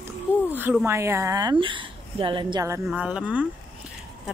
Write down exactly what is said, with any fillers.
Uh, lumayan jalan-jalan malam.